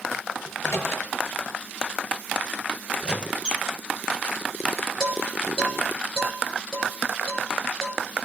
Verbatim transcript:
(no speech)